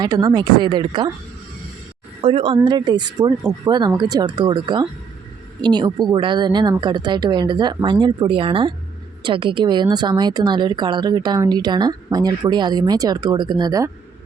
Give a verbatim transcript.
ആയിട്ടൊന്ന് മിക്സ് ചെയ്തെടുക്കാം. ഒരു ഒന്നര ടീസ്പൂൺ ഉപ്പ് നമുക്ക് ചേർത്ത് കൊടുക്കാം. ഇനി ഉപ്പ് കൂടാതെ തന്നെ നമുക്ക് അടുത്തായിട്ട് വേണ്ടത് മഞ്ഞൾപ്പൊടിയാണ്. ചക്കയ്ക്ക് വേകുന്ന സമയത്ത് നല്ലൊരു കളറ് കിട്ടാൻ വേണ്ടിയിട്ടാണ് മഞ്ഞൾപ്പൊടി ആദ്യമേ ചേർത്ത് കൊടുക്കുന്നത്.